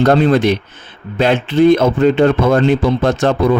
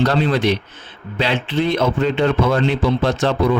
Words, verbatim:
हंगामीमध्ये battery operator फवारणी पंपाचा पुरवठा